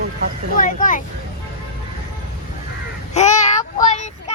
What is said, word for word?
কই কই হ্যাঁ